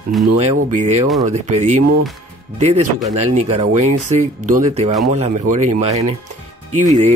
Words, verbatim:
Nuevo video, nos despedimos desde su canal nicaragüense, donde te damos las mejores imágenes y videos